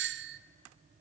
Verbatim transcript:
(no speech)